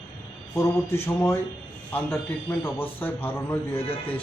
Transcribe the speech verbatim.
পরবর্তী সময় under treatment অবস্থায় ভারণই দুই হাজার তেইশ